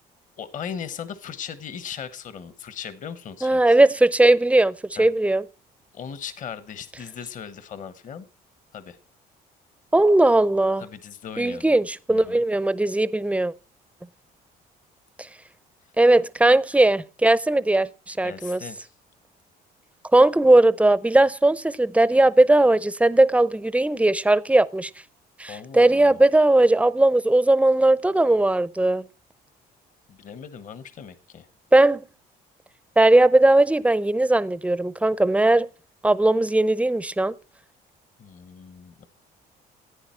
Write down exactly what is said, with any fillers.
O aynı esnada Fırça diye ilk şarkısı var onun. Fırça biliyor musunuz Ha, şarkısını? evet fırçayı biliyorum. Fırçayı Ha. biliyorum. Onu çıkardı işte dizide söyledi falan filan. Tabii. Allah Allah. Tabii dizide oynuyordu. İlginç. Hı Bunu hı. bilmiyorum. O diziyi bilmiyorum. Evet kanki. Gelsin mi diğer Gelsin. şarkımız? Kanka bu arada Bilal Sonses'le Derya Bedavacı Sende Kaldı Yüreğim diye şarkı yapmış. Allah Derya Allah. Bedavacı ablamız o zamanlarda da mı vardı? Bilemedim varmış demek ki. Ben Derya Bedavacı'yı ben yeni zannediyorum kanka. Meğer ablamız yeni değilmiş lan. Hmm.